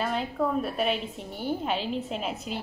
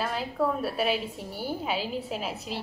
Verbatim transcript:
Assalamualaikum, Doktor Rai di sini. Hari ini saya nak cerita